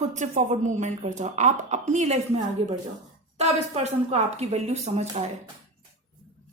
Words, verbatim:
खुद से forward movement कर जाओ, आप अपनी लाइफ में आगे बढ़ जाओ, तब इस पर्सन को आपकी वैल्यू समझ आए।